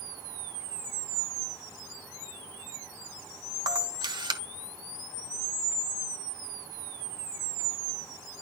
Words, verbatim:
(no speech)